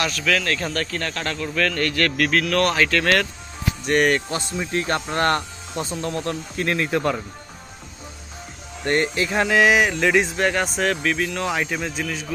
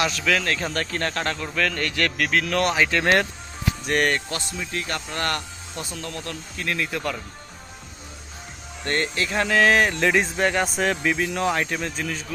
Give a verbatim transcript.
আসবেন, এখান থেকে কেনাকাটা করবেন। এই যে বিভিন্ন আইটেমের যে কসমেটিক আপনারা পছন্দ মতন কিনে নিতে পারেন। তো এখানে লেডিস ব্যাগ আছে, বিভিন্ন আইটেমের জিনিসগুলো